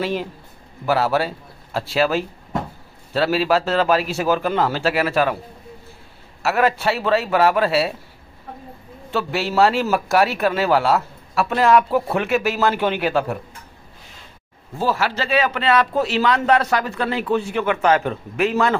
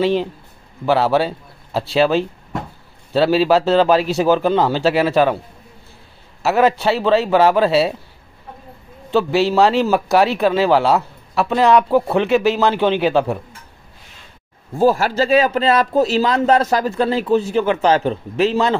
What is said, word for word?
नहीं है, बराबर है। अच्छा भाई ज़रा मेरी बात पे ज़रा बारीकी से गौर करना, मैं क्या कहना चाह रहा हूँ। अगर अच्छाई बुराई बराबर है तो बेईमानी मक्कारी करने वाला अपने आप को खुल के बेईमान क्यों नहीं कहता? फिर वो हर जगह अपने आप को ईमानदार साबित करने की कोशिश क्यों करता है? फिर बेईमान